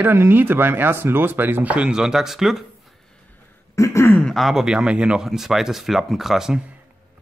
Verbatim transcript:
Leider eine Niete beim ersten Los bei diesem schönen Sonntagsglück. Aber wir haben ja hier noch ein zweites Flappenkrassen.